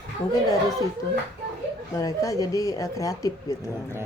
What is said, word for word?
Mungkin dari situ mereka jadi uh, kreatif gitu. Ya,